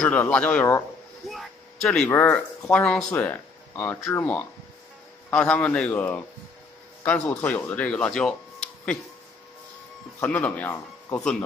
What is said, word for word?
吃的辣椒油，这里边花生碎啊、芝麻，还有他们那个甘肃特有的这个辣椒，嘿，盆子怎么样？够炖的。